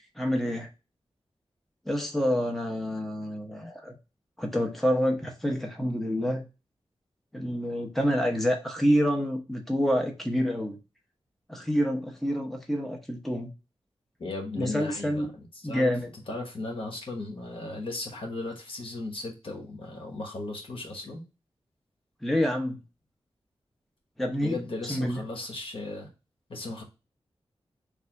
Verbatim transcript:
عامل ايه يا اسطى؟ انا كنت بتفرج، قفلت الحمد لله الثمان اجزاء اخيرا بتوع الكبير قوي. اخيرا اخيرا اخيرا قفلتهم. يا ابن اللعيبة، مسلسل انت تعرف انت جامد. تعرف ان انا اصلا آه، لسه لحد دلوقتي في سيزون ستة وما, وما خلصتوش اصلا. ليه يا عم؟ يا ابني بجد اقسم لسه ما بالله. خلصتش آه، لسه ما